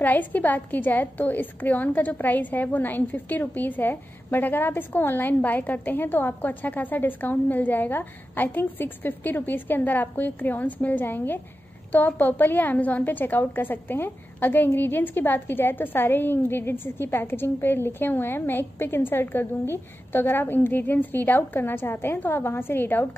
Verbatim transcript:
Price की बात की जाए तो इस क्रेयॉन का जो प्राइस है वो नाइन फिफ्टी रुपीज़ है, बट अगर आप इसको ऑनलाइन बाय करते हैं तो आपको अच्छा खासा डिस्काउंट मिल जाएगा। I think six fifty rupees के अंदर आपको ये क्रेयॉन्स मिल जाएंगे। तो आप पर्पल या अमेज़ॉन पे चेकआउट कर सकते हैं। अगर इंग्रेडिएंट्स की बात की जाए तो सारे ही इंग्रेडिएंट्स इसकी पैकेजिंग पे लिखे हुए हैं। मैं एक पिक इंसर्ट कर दूंगी, तो अगर आप इंग्रेडिएंट्स रीड आउट करना चाहते हैं तो आप वहाँ से रीड आउट